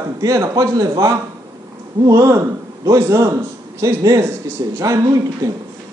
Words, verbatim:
inteira pode levar um ano, dois anos, seis meses que seja, já é muito tempo.